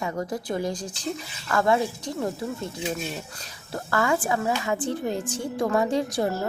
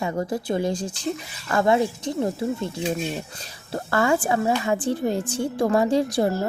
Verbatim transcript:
স্বাগত, চলে এসেছি আবার একটি নতুন ভিডিও নিয়ে। তো আজ আমরা হাজির হয়েছি তোমাদের জন্য